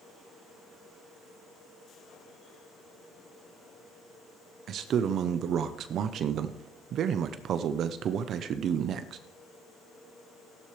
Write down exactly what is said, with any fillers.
I stood among the rocks watching them, very much puzzled as to what I should do next.